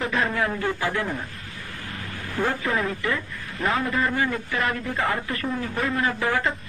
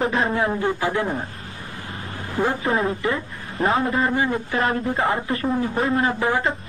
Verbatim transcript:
ධර්මයන්ගේ පදනම ඉවත් වන විට නාම ධර්මයන් එක්තරා විදිහක අර්ථ ශූන්‍ය හොයමනක් බවට